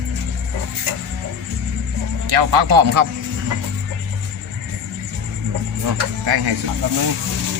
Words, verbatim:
แก้วพักพร้อมครับแต่งให้สุดแป๊บนึง